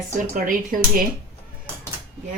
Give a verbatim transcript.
गॅसवर कढई ठेवली आहे.